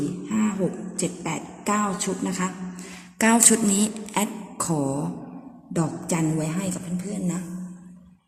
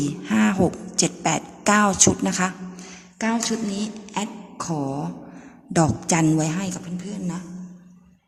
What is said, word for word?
ห้าหกเจ็ดแปดเก้าชุดนะคะเก้าชุดนี้แอดขอดอกจันไว้ให้กับเพื่อนๆนะ